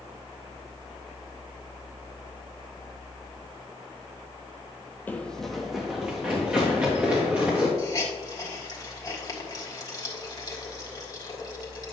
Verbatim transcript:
(no speech)